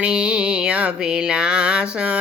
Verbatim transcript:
Abhilash